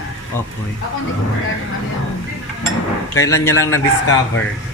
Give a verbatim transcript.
Okay. Kailan niya lang na-discover?